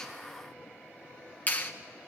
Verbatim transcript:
(no speech)